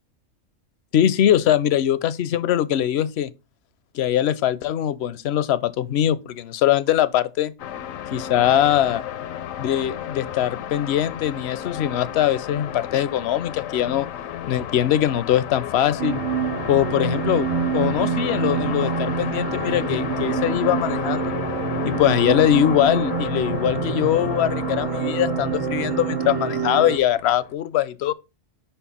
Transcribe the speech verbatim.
Sí, sí, o sea, mira, yo casi siempre lo que le digo es que, que a ella le falta como ponerse en los zapatos míos, porque no solamente en la parte quizá de, de estar pendiente ni eso, sino hasta a veces en partes económicas que ya no, no entiende que no todo es tan fácil. O por ejemplo, o no, sí, en lo, en lo de estar pendiente, mira, que, que esa iba manejando y pues a ella le dio igual, y le dio igual que yo arriesgara mi vida estando escribiendo mientras manejaba y agarraba curvas y todo.